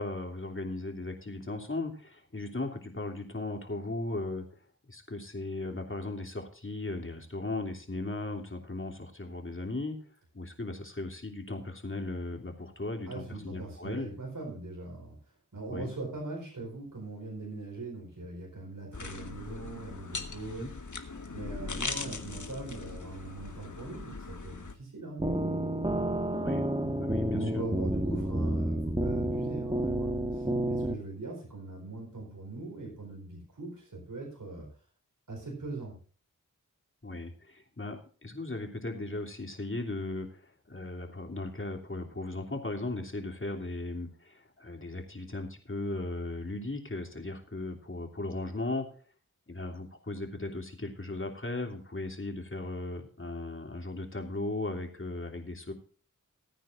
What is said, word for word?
heu, vous organisez des activités ensemble et justement quand tu parles du temps entre vous, heu, est-ce que c'est, heu, bah, par exemple des sorties, heu, des restaurants, des cinémas ou tout simplement sortir voir des amis? Ou est-ce que, bah, ça serait aussi du temps personnel, heu, bah, pour toi et du Ah, temps c'est du temps personnel pour personnel elle? avec ma femme déjà, hein. Bah, on Ouais. reçoit pas mal, je t'avoue, comme on vient de déménager, donc il y a il y a quand même l'attrait de la maison, la nouveauté. Mais heu, non, non, avec ma femme, heu, avoir un moment de temps pour nous, ça peut être difficile, hein. Oui, bah, oui, bien On peut sûr. avoir de gouffres, hein, heu, faut pas abuser, hein, loin. Mais ce que je veux dire, c'est qu'on a moins de temps pour nous et pour notre vie de couple, ça peut être, heu, assez pesant. Oui. Ben, est-ce que vous avez peut-être déjà aussi essayé de, heu, pour dans le cas pour pour vos enfants, par exemple, d'essayer de faire des, mmh, heu, des activités un petit peu, heu, ludiques? Heu, c'est-à-dire que pour, pour le rangement et ben, vous proposez peut-être aussi quelque chose après. Vous pouvez essayer de faire, heu, un un genre de tableau avec, heu, avec des